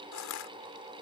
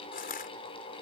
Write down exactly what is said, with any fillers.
(no speech)